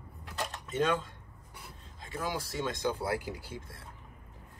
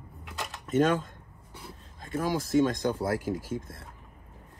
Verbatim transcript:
You know, I can almost see myself liking to keep that.